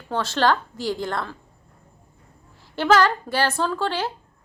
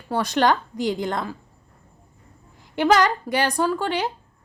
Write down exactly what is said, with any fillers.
মশলা দিয়ে দিলাম। এবার গ্যাস অন করে